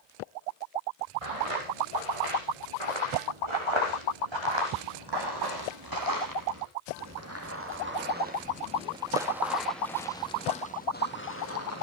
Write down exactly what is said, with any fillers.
(no speech)